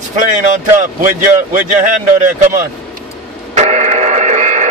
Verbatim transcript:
Playing on top with your with your hand out there, come on.